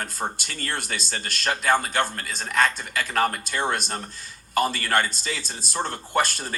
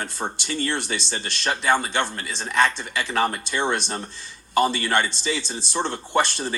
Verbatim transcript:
And for ten years, they said to shut down the government is an act of economic terrorism on the United States. And it's sort of a question that